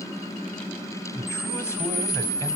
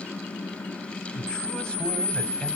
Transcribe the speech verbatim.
The truest word that ever